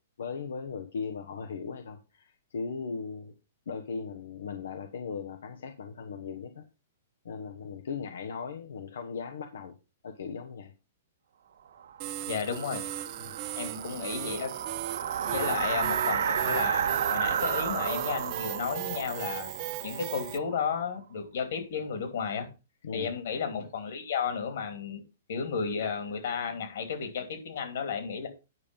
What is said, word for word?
với với người kia mà họ hiểu hay không, chứ đôi khi mình mình lại là cái người mà phán xét bản thân mình nhiều nhất á, nên là mình cứ ngại nói, mình không dám bắt đầu, ở kiểu giống vậy. Dạ đúng rồi, em cũng nghĩ vậy đó. Với lại à, một phần nữa là hồi nãy cái ý mà em với anh Hiền nói với nhau là những cái cô chú đó được giao tiếp với người nước ngoài á, thì Ừ. em nghĩ là một phần lý do nữa mà kiểu người à, người ta ngại cái việc giao tiếp tiếng Anh đó là em nghĩ là